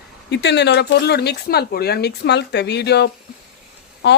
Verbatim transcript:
ಇತ್ತೆಂದೇನವರ ಪೊರ್ಲುಡು ಮಿಕ್ಸ್ ಮಲ್ಪೊಡು ಯಾನು ಮಿಕ್ಸ್ ಮಲ್ತೆ ವಿಡಿಯೋ